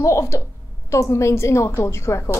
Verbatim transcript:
A lot of documents in archaeological records